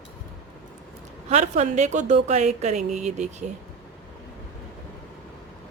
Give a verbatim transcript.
हर फंदे को दो का एक करेंगे, ये देखिए।